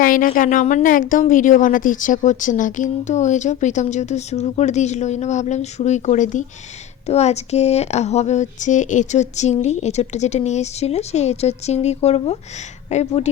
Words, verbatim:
তাই না কেন আমার না একদম ভিডিও বানাতে ইচ্ছা করছে না, কিন্তু ওই যে প্রীতম যেহেতু শুরু করে দিয়েছিলো ওই জন্য ভাবলাম শুরুই করে দিই। তো আজকে হবে হচ্ছে এঁচোড় চিংড়ি, এঁচোড়টা যেটা নিয়ে এসেছিলো সেই এঁচোড় চিংড়ি করবো। আর পুটি